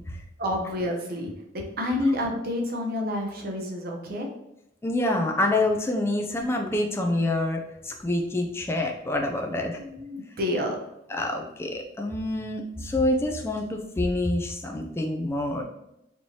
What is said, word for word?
Obviously. Like, I need updates on your life choices, okay? Yeah, and I also need some updates on your squeaky chair. What about that? Deal. Ah, okay. Um. So I just want to finish something more.